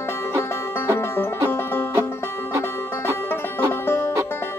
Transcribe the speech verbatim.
(no speech)